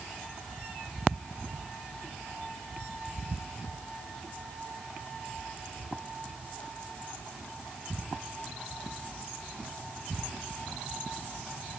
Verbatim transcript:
(no speech)